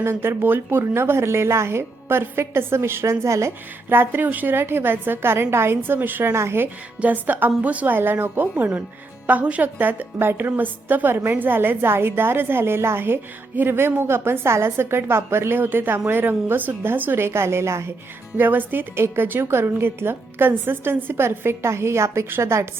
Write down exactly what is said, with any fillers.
नंतर बोल पूर्ण भरलेला आहे. परफेक्ट असं मिश्रण झालंय. रात्री उशिरा ठेवायचं कारण डाळींचं मिश्रण आहे, जास्त आंबूस व्हायला नको म्हणून. पाहू शकतात बॅटर मस्त फर्मेंट झालंय, जाळीदार झालेला आहे. हिरवे मूग आपण सालासकट वापरले होते त्यामुळे रंग सुद्धा सुरेख आलेला आहे. व्यवस्थित एकजीव करून घेतलं. कन्सिस्टन्सी परफेक्ट आहे, यापेक्षा दाटसर